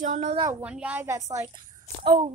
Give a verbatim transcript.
Y'all know that one guy that's like, oh,